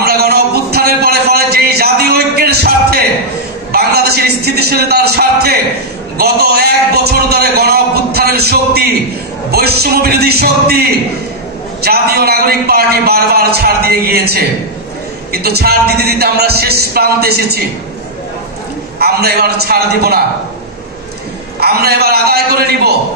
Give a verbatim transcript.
আমরা গণ অভ্যুত্থানের পরে ফলে যেই জাতীয় ঐক্যের স্বার্থে, বাংলাদেশের স্থিতিশীলতার স্বার্থে গত এক বছর ধরে গণ অভ্যুত্থানের শক্তি, বৈষম্য বিরোধী শক্তি জাতীয় নাগরিক পার্টি বারবার ছাড় দিয়ে গিয়েছে, কিন্তু ছাড় দিতে দিতে আমরা শেষ প্রান্তে এসেছি। আমরা এবার ছাড় দিব না, আমরা এবার আদায় করে নিব।